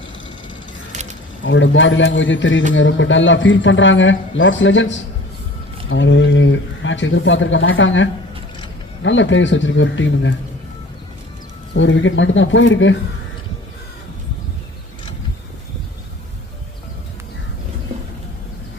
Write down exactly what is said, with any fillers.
அவரோட body language தெரியுதுங்க, ரொம்ப டல்லா ஃபீல் பண்றாங்க. லார்ட்ஸ் லெஜெண்ட்ஸ் ஒரு மேட்ச் எதிர்பார்த்துருக்க மாட்டாங்க. நல்ல பிளேயர்ஸ் வச்சிருக்க ஒரு டீமுங்க. ஒரு விக்கெட் மட்டும்தான் போயிருக்கு.